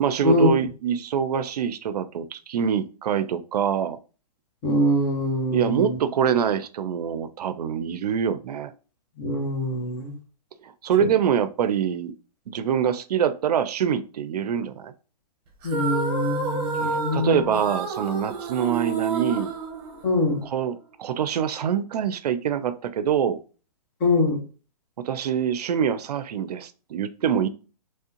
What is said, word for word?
まあ仕事うん、忙しい人だと月にいっかいとか、ういや、もっん、と来れない人も多分いるよね。うん、それそう。でもやっぱり自分が好きだったら趣味って言えるんじゃない？う例えば、その夏の間に、ん、うん、こ今年はさんかいしか行けなかったけど、うん。私趣味はサーフィンですって言ってもいい。